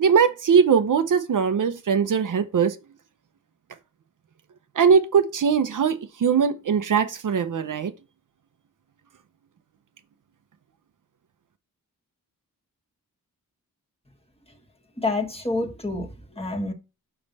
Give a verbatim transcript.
They might see robots as normal friends or helpers, and it could change how human interacts forever, right? That's so true. Um,